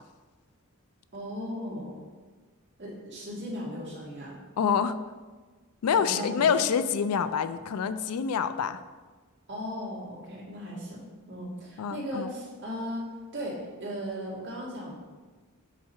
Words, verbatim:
哦，呃，十几秒没有声音啊？哦，没有十没有哦十几秒吧，可能几秒吧。哦，OK，那还行。嗯，那个嗯嗯呃，对，呃，我刚刚讲。